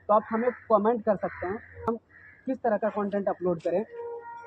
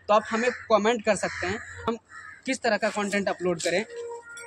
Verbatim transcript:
तो आप हमें कमेंट कर सकते हैं हम किस तरह का कंटेंट अपलोड करें।